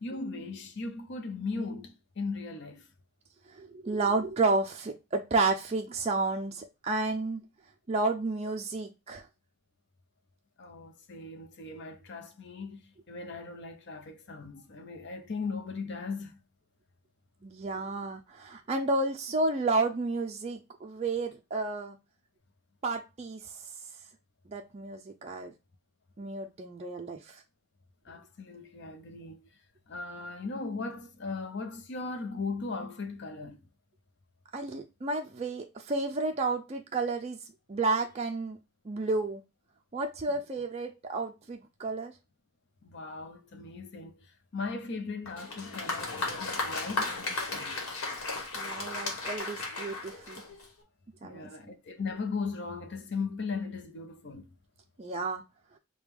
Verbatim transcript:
you wish you could mute in real life? Loud traf- uh, traffic sounds and loud music. Oh, same, same. I trust me, even I don't like traffic sounds. I mean, I think nobody does. Yeah, and also loud music where uh, parties, that music I mute in real life. Absolutely, I agree. Uh, you know, what's uh, what's your go-to outfit color? I my wa- favorite outfit color is black and blue. What's your favorite outfit color? Wow, it's amazing. My favorite outfit color is white. Yeah, yeah, gold is beautiful. It's Yeah, amazing. it, it never goes wrong. It is simple and it is beautiful. Yeah,